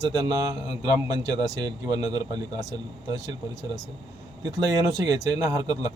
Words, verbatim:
त्यांना ग्रामपंचायत असेल किंवा नगरपालिका असेल, तहसील परिसर असेल, तिथलं एन ओ सी घ्यायचं आहे ना, हरकत लागते.